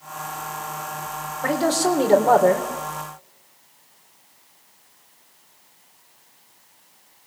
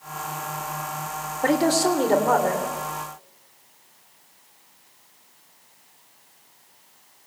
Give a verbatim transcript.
But I don't so need a mother.